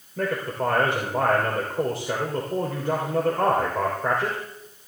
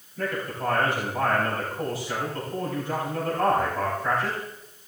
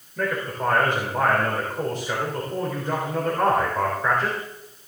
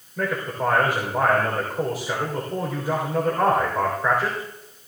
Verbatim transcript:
Make up the fires and buy another coal scuttle before you dot another I, Bob Cratchit.